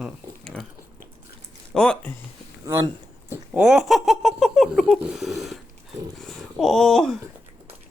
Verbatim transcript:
โอ้ยนอนโอ้ดูโอ้